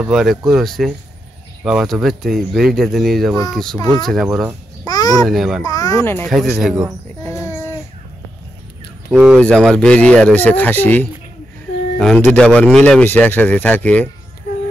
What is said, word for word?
বাবারে কইছে বাবা তো বেতে বেরিটাতে নিয়ে যাব কিছু বলছে না বড় বলে নেবান বলে নাই খাইতে থাকো ওই যে আমার বেরি আর হইছে খাসি এখন দুটো আবার মিলামিশে একসাথে থাকে